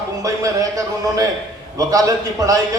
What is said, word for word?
मुंबई में रहकर उन्होंने वकालत की पढ़ाई